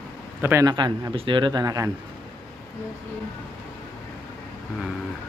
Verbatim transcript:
Tapi enakan, habis diurut enakan. Iya sih. Hmm.